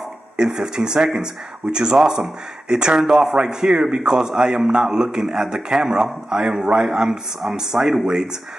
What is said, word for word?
in fifteen seconds, which is awesome. It turned off right here because I am not looking at the camera. I am right, I'm, I'm sideways.